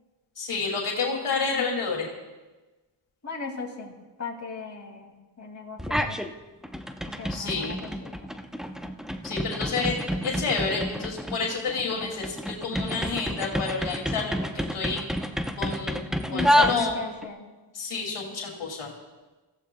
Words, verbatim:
Sí, lo que hay que buscar es revendedores. Bueno, eso sí, para que el negocio... Action. Sí. Sí, pero entonces es chévere. Entonces, por eso te digo, necesito como una agenda para organizarme, porque estoy con, con el salón. Sí, son muchas cosas.